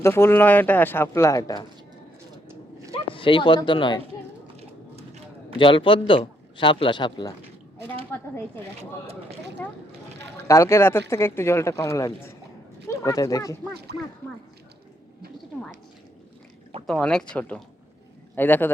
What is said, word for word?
তো ফুল নয়, এটা শাপলা, এটা সেই পদ্ম নয়, জলপদ্ম, শাপলা শাপলা। কালকে রাতের থেকে একটু জলটা কম লাগছে। কোথায় দেখি, তো অনেক ছোট। এই দেখো।